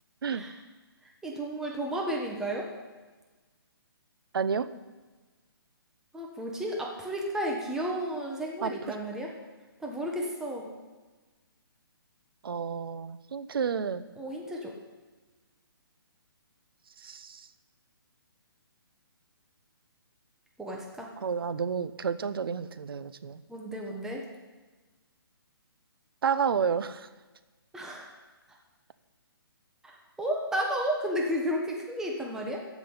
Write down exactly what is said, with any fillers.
이 동물 도마뱀인가요? 아니요? 아, 뭐지? 아프리카에 귀여운 생물이 있단 아프리카. 말이야? 나 모르겠어. 어, 힌트, 오, 힌트 줘. 뭐가 있을까? 어, 아, 너무 결정적인 힌트인데, 이거 지금. 뭔데, 뭔데? 따가워요. 어? 따가워? 근데 그게 그렇게 큰 게 있단 말이야?